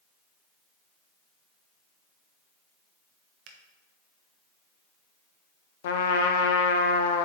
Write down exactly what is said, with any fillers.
(no speech)